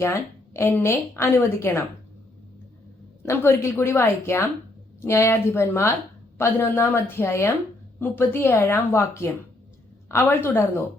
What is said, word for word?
ഞാൻ എന്നെ അനുവദിക്കണം. നമുക്കൊരിക്കൽ കൂടി വായിക്കാം. ന്യായാധിപന്മാർ പതിനൊന്നാം അധ്യായം മുപ്പത്തിയേഴാം വാക്യം. അവൾ തുടർന്നു,